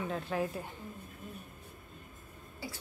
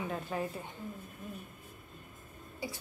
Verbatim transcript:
అట్లా అయితే